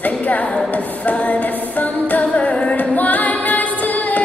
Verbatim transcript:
Think I'll be fine if I'm covered in wine.